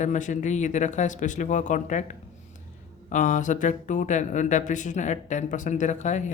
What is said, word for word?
Machinery ये दे रखा है specially for contract, subject to depreciation eight ten percent दे रखा है।